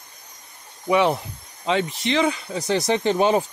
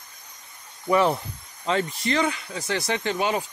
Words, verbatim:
Well, I'm here, as I said, in one of